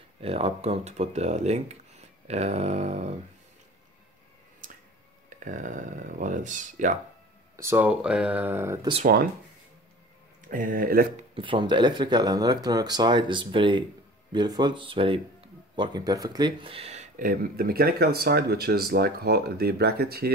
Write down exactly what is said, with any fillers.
uh, I'm going to put the link. Uh, uh, what else? Yeah. So uh, this one uh, elect from the electrical and electronic side is very beautiful. It's very working perfectly. Um, the mechanical side, which is like the bracket here,